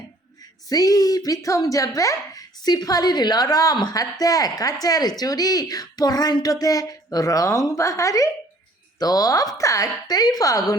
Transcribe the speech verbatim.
সেই প্রথম যাবে সিফালির লরম হাতে কাচের চুরি পরাইনটতে রং বাহারি তব থাকতেই ফাগুন